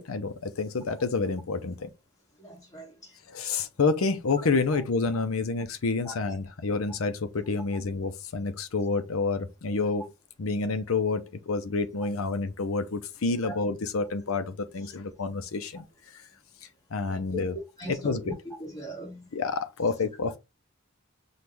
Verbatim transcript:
I don't. I think so. That is a very important thing. That's right. Okay, okay, Reno. It was an amazing experience, and your insights were pretty amazing. Of an extrovert or you being an introvert, it was great knowing how an introvert would feel about the certain part of the things in the conversation, and It uh, was nice it was talking great. to you as well. Yeah, perfect, perfect.